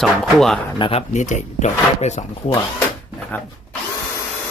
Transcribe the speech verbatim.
สองขั้วนะครับนี่จะเจาะแยกไปสองขั้วนะครับ